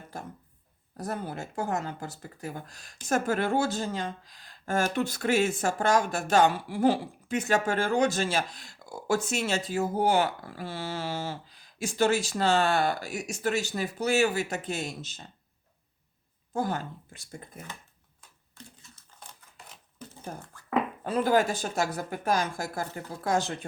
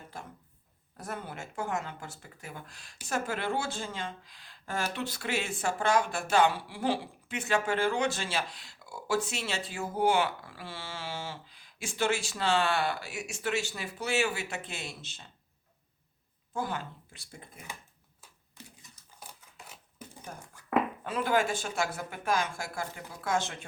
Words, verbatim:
там замовлять. Погана перспектива. Це переродження. Тут вскриється правда. Да, після переродження оцінять його м, історична, історичний вплив і таке інше. Погані перспективи. Так. А ну давайте ще так запитаємо, хай карти покажуть.